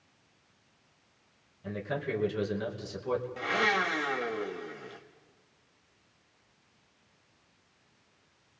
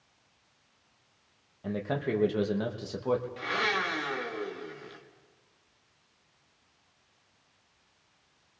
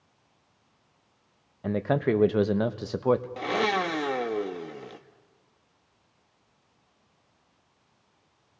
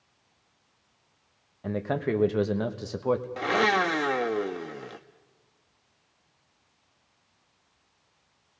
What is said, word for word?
And the country which was enough to support the